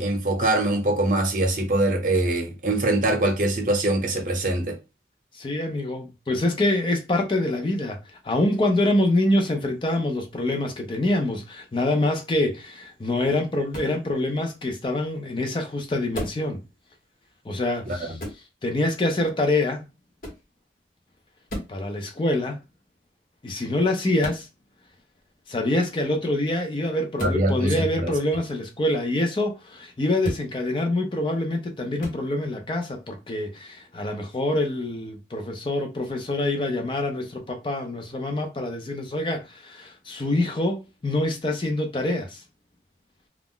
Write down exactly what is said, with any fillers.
enfocarme un poco más y así poder eh, enfrentar cualquier situación que se presente. Sí, amigo, pues es que es parte de la vida. Aun cuando éramos niños enfrentábamos los problemas que teníamos, nada más que no eran, pro- eran problemas que estaban en esa justa dimensión. O sea, Claro. tenías que hacer tarea para la escuela y si no la hacías, sabías que al otro día iba a haber proble- Había podría haber consecuencias. problemas en la escuela y eso iba a desencadenar muy probablemente también un problema en la casa, porque a lo mejor el profesor o profesora iba a llamar a nuestro papá o nuestra mamá para decirles, oiga, su hijo no está haciendo tareas.